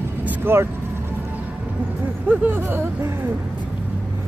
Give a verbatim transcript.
Escort.